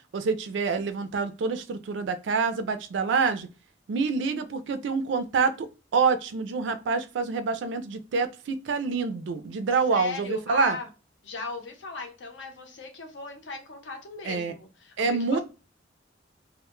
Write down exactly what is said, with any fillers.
você tiver levantado toda a estrutura da casa, batido a laje, me liga porque eu tenho um contato ótimo de um rapaz que faz um rebaixamento de teto, fica lindo, de drywall. Sério? Já ouviu falar? Ah, já ouvi falar, então é você que eu vou entrar em contato mesmo. É, é muito...